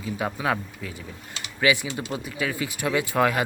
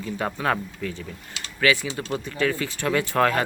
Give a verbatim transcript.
কিন্তু আপনারা আপডেট পেয়ে যাবেন। প্রাইস কিন্তু প্রত্যেকটারই ফিক্সড হবে ছয়